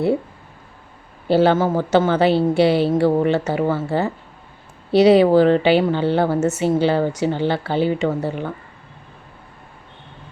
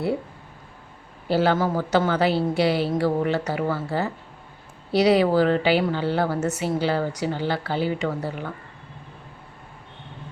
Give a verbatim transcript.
எல்லாமே மொத்தமாக தான் இங்கே இங்கே ஊரில் தருவாங்க. இதை ஒரு டைம் நல்லா வந்து சிங்கில் வச்சு நல்லா கழுவிட்டு வந்துடலாம்.